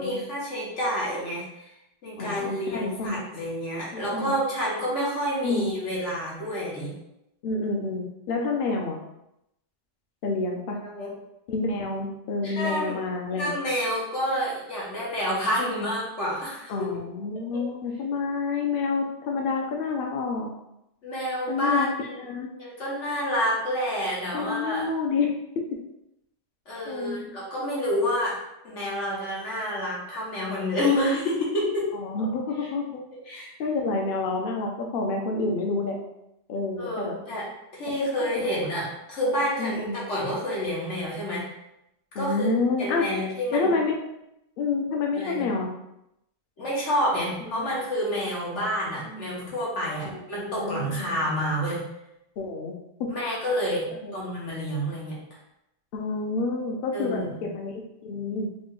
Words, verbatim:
มีค่าใช้จ่ายไง ในอ๋อ การเลใี้ยงชสัตว์ อะไรเงี้ย ๆ อืแล้วก็อ ๆ ฉันก็ไม่ค่อยมีเวลาด้วยอะดิ อืม ๆ ๆ แล้วถ้าแมวอะ จะเลี้ยงเปล่า? มีแมว เออ มีถ้า แมวมา อะไรถ้าแมวก็อยากได้แมว พันธุ์ มากกว่า อ๋อ ทำไม แมวธรรมดาก็น่ารักออก แมวบก็น่า้ารักดีนฉัน นะ มันก็น่ารักแหละ แต่แมวว่า โง่ ๆ ดิ เออ เออ เราก็ไม่รู้ว่า แมวเราจะน่ารักเท่าแมวคนอื่น ไหม อ๋อ ไม่เป็นไร แมวเราน่ารักก็พอ แมวคนอื่นไม่รู้แหละ เออ เออ แต่แบบ แต่ที่เคยเห็นน่ะ คือบ้านอืฉันแตม ่ๆ ก่อนก็เคยเลี้ยงแมว ใช่ไหม อืก็คือม อ้เป็นแาว มวที่มแล้วัน ทำไมไม่ อืม ทำไมไม่อะไรนชอบแมะ? วอะ? ไม่ชอบไง เพราะมันคือแมวบ้านอะ แมวทั่วไปอ๋อ อะ มันตกหลังคามาเว้ย โอ้โฮ แม่ก็เลยเออ เอามันมาเลี้ยง อะไรเงี้ย อ๋อ ก็เคือแบบเก็บออ มาเลี้ยงอีกที